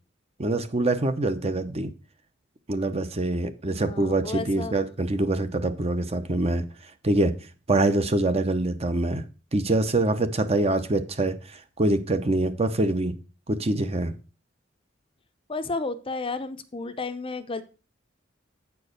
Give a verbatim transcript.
मतलब school life में आपकी गलतियाँ कर दी। मतलब वैसे, जैसे हाँ अपूर्वा वो अच्छी थी, ऐसा। उसका कंटिन्यू कर सकता था अपूर्वा के साथ में मैं। ठीक है। पढ़ाई तो उससे ज़्यादा कर लेता मैं। टीचर से काफ़ी अच्छा था, ये आज भी अच्छा है। कोई दिक्कत नहीं है, पर फिर भी कुछ चीज़ें हैं। वो ऐसा होता है यार, हम स्कूल टाइम में गल